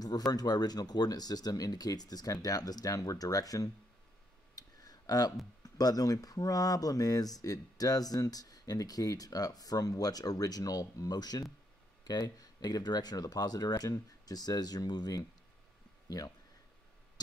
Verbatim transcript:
referring to our original coordinate system indicates this kind of down, this downward direction. Uh, but the only problem is it doesn't indicate uh, from what original motion, okay? Negative direction or the positive direction. It just says you're moving, you know,